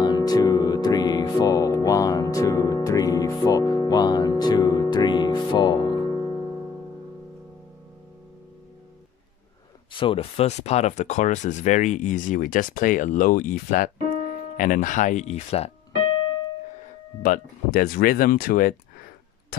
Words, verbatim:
One, two, three, four. One, two, three, four. One, two, three, four. So the first part of the chorus is very easy. We just play a low E flat and then high E flat. But there's rhythm to it.